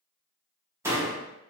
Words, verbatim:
(no speech)